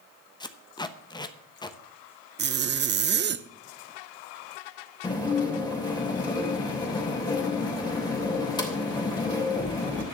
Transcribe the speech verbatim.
(no speech)